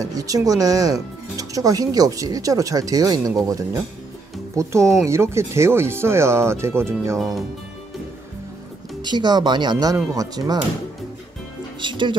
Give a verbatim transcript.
이 친구는 척추가 휜 게 없이 일자로 잘 되어 있는 거거든요. 보통 이렇게 되어 있어야 되거든요. 티가 많이 안 나는 것 같지만 실질적으로